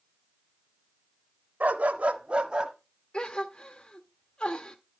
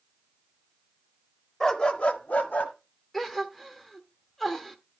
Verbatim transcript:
(no speech)